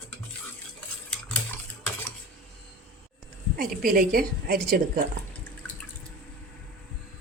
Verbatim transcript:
അരിപ്പയിലേക്ക് അരിച്ചെടുക്കുക.